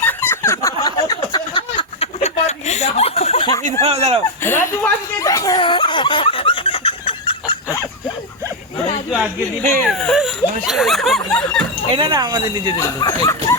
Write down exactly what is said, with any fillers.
এটা না আমাদের নিজেদের লোক।